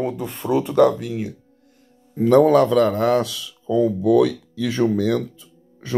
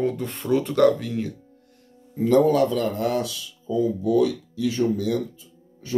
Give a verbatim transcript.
do fruto da vinha. Não lavrarás com o boi e jumento